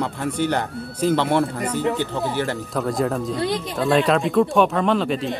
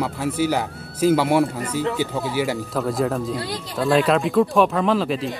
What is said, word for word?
mà phan xí là sinh bà mòn phan xí kết thọ cái dưa đầm thọ cái dưa đầm gì tao lại cà phê cút phò farman là cái gì